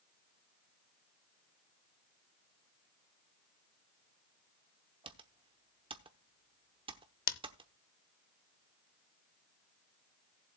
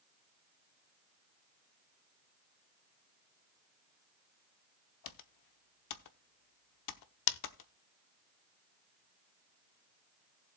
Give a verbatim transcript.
(no speech)